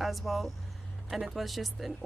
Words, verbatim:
as well, and it was just an